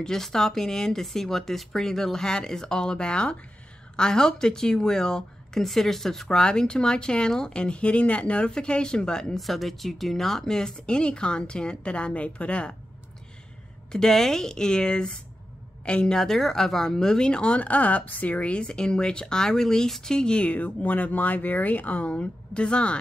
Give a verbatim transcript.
just stopping in to see what this pretty little hat is all about. I hope that you will consider subscribing to my channel and hitting that notification button so that you do not miss any content that I may put up. Today is another of our Moving On Up series in which I release to you one of my very own designs.